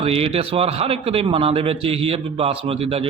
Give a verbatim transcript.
rate ਇਸ ਵਾਰ ਹਰ ਇੱਕ ਦੇ ਮਨਾਂ ਦੇ ਵਿੱਚ ਇਹੀ ਹੈ ਵੀ ਬਾਸਮਤੀ ਦਾ